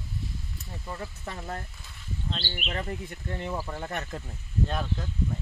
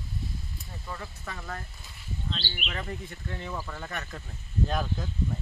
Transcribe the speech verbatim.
Product चांगला आहे आणि बऱ्यापैकी शेतकऱ्यांनी वापरायला काय हरकत नाही. या हरकत नाही.